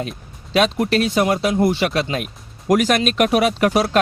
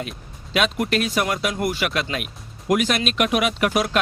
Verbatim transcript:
त्यात कुठेही समर्थन होऊ शकत नाही. पोलिसांनी कठोरात कठोर